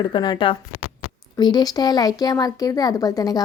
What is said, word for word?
എടുക്കണം കേട്ടോ. വീഡിയോ ഇഷ്ടമായ ലൈക്ക് ചെയ്യാൻ മറക്കരുത്. അതുപോലെ തന്നെ